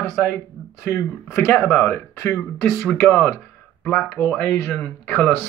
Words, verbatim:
to say to forget about it, to disregard black or Asian colour